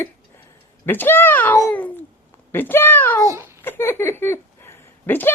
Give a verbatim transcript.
Let's go! Let's go! Let's go!